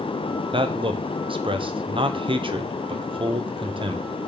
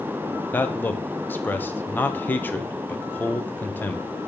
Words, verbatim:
That look expressed not hatred, but cold contempt.